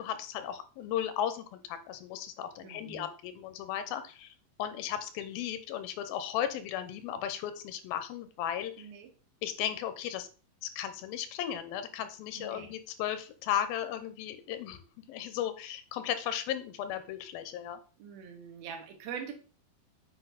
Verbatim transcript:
du hattest halt auch null Außenkontakt, also musstest da auch dein Handy abgeben und so weiter. Und ich habe es geliebt und ich würde es auch heute wieder lieben, aber ich würde es nicht machen, weil nee. ich denke, okay, das, das kannst du nicht bringen, ne? Da kannst du nicht nee. irgendwie zwölf Tage irgendwie in, so komplett verschwinden von der Bildfläche, ja. Ja, ich könnte